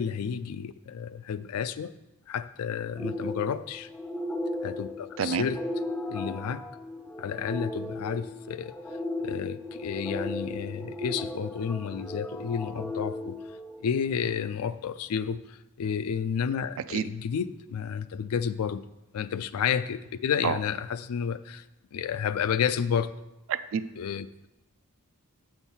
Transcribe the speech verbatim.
اللي هييجي آآ هيبقى أسوأ حتى ما أنت ما جرّبتش، هتبقى تمام. خسرت اللي معاك، على الأقل تبقى عارف آآ ك يعني آآ إيه صفاته، إيه مميزاته، إيه نقاط ضعفه، إيه نقاط تقصيره، آآ إنما أكيد. الجديد ما أنت بتجازف برضه، ما أنت مش معايا ك بكده يعني آه. أنا حاسس إن ب هابقى باجازف برضه. أكيد. آآ